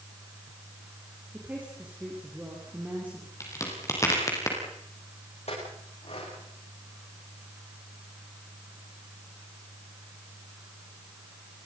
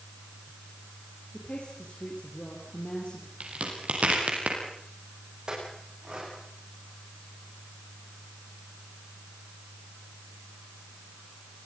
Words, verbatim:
The peaceful streets of rock are mounted.